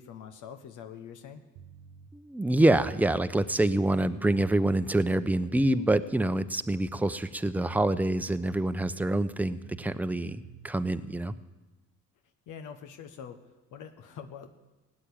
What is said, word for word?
from myself. Is that what you were saying? Yeah, yeah. Like, let's say you want to bring everyone into an Airbnb, but you know, it's maybe closer to the holidays and everyone has their own thing. They can't really come in, you know? Yeah, no, for sure. So what? It, what?